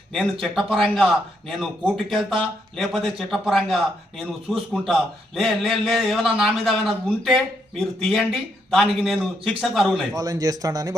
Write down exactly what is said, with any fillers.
నేను చట్టపరంగా నేను కోర్టుకి వెళ్తా, లేకపోతే చట్టపరంగా నేను చూసుకుంటా. లే లే లే ఏమైనా నా మీద ఏమైనా ఉంటే మీరు తీయండి, దానికి నేను శిక్షకు అర్హులై చేస్తానని